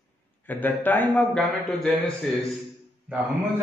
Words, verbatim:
At the time of gametogenesis, the homozygote